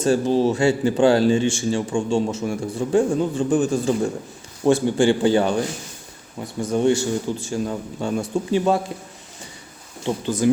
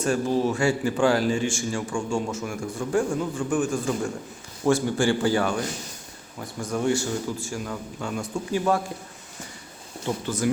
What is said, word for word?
Це було геть неправильне рішення управдому, що вони так зробили. Ну, зробили то зробили. Ось ми перепаяли. Ось ми залишили тут ще на, на наступні баки. Тобто